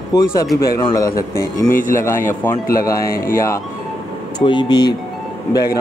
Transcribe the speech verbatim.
कोई सा भी बैकग्राउंड लगा सकते हैं, इमेज लगाएं या फॉन्ट लगाएं या कोई भी बैकग्राउंड